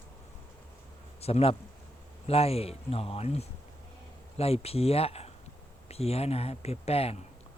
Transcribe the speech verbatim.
สำหรับไล่หนอนไล่เพี้ยเพี้ยนะฮะเพี้ยแป้ง